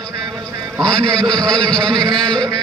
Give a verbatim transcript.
आज अब्दुल खालिक शादी